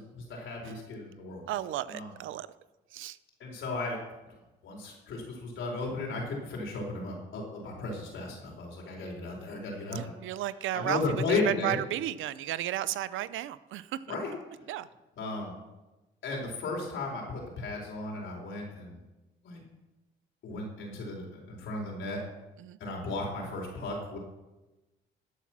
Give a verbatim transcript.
was the happiest kid in the world. I love it, I Um, love it. and so I once Christmas was done opening, I couldn't finish opening my up up my presents fast enough. I was like, "I gotta get out there. I gotta get out Yeah, there." you're like, uh, I know Ralphie they're with his playing Red Ryder today. BB gun, you gotta get outside right now. Right. Yeah. Um, and the first time I put the pads on and I went and, like, went into the in front of the net Mhm. and I blocked my first puck with